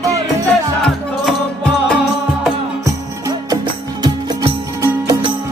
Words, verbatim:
(no speech)